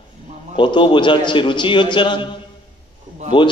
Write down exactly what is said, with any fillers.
কত বোঝাচ্ছে, রুচি হচ্ছে না।